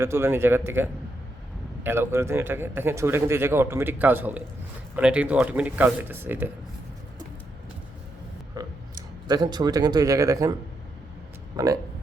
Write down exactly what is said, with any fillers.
তুলেন এই জায়গার থেকে, অ্যালাউ করে দিন এটাকে। দেখেন ছবিটা কিন্তু এই জায়গায় অটোমেটিক কাজ হবে, মানে এটা কিন্তু অটোমেটিক কাজ হইতেছে। এই দেখেন দেখেন ছবিটা কিন্তু এই জায়গায় দেখেন মানে